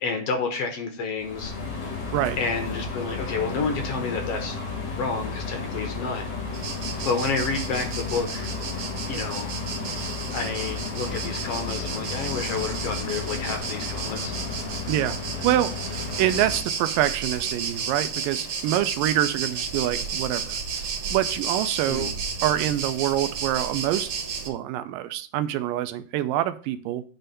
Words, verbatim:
and double checking things right and just being like, okay, well, no one can tell me that that's wrong because technically it's not. But when I read back the book, you know, I look at these commas and I'm like, I wish I would have gotten rid of like half of these commas. Yeah. Well, and that's the perfectionist in you, right? Because most readers are going to just be like, whatever. But you also are in the world where most, well, not most, I'm generalizing, a lot of people